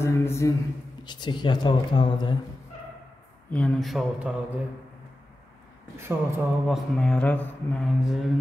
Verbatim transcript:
Bizim kiçik yataq otağıdır. Yəni uşaq otağıdır. Uşaq otağı baxmayaraq mənzilin